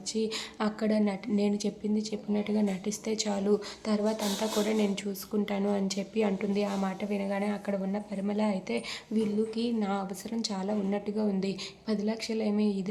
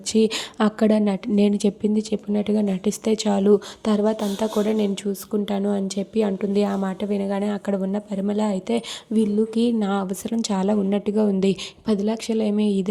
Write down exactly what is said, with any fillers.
వచ్చి అక్కడ నటి నేను చెప్పింది చెప్పినట్టుగా నటిస్తే చాలు, తర్వాత అంతా కూడా నేను చూసుకుంటాను అని చెప్పి అంటుంది. ఆ మాట వినగానే అక్కడ ఉన్న పరిమళ అయితే వీళ్ళకి నా అవసరం చాలా ఉన్నట్టుగా ఉంది, పది లక్షలు ఏమీ ఇది